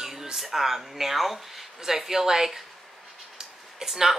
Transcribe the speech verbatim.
use um, now, because I feel like it's not